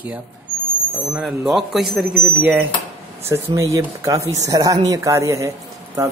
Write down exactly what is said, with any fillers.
किया और उन्होंने लॉक को इस तरीके से दिया है, सच में ये काफ़ी सराहनीय कार्य है।